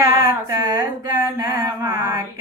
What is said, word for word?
गणमा